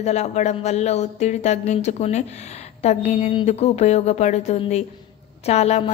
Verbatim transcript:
అవ్వడం వల్ల ఒత్తిడి తగ్గించుకునే తగ్గినందుకు ఉపయోగపడుతుంది. చాలా